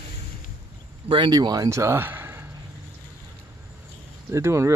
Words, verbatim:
Brandywines, huh? They're doing real